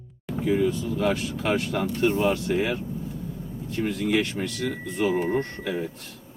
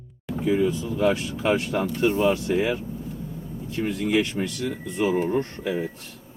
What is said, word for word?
Görüyorsunuz karşı, karşıdan tır varsa eğer ikimizin geçmesi zor olur. Evet.